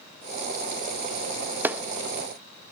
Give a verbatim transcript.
(no speech)